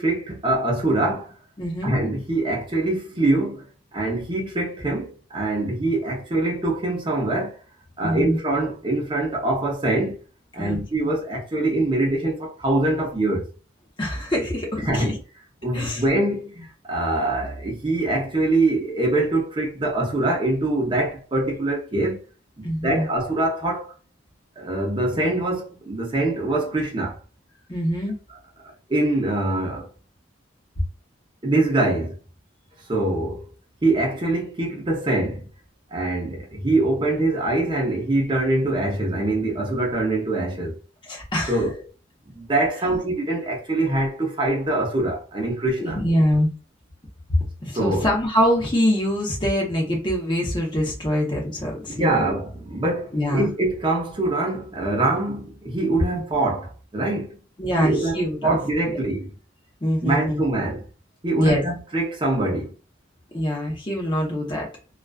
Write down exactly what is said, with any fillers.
tricked uh, Asura, Mm-hmm. and he actually flew and he tricked him, and he actually took him somewhere uh, in Mm-hmm. front in front of a saint, and he was actually in meditation for thousands of years. And Okay. when uh, he actually able to trick the Asura into that particular cave, that Mm-hmm. Asura thought uh, the saint was the saint was Krishna Mm-hmm. in uh, disguise. So he actually kicked the sand, and he opened his eyes and he turned into ashes. I mean, the Asura turned into ashes. So that's how he didn't actually had to fight the Asura. I mean, Krishna. Yeah. So So somehow he used their negative ways to destroy themselves. yeah, but if Yeah. it comes to Ram, uh, Ram, he would have fought, right? He Yeah, would have he would have. fought Yeah. directly, man Mm-hmm. to man. He wouldn't Yes. have tricked somebody. Yeah, he will not do that.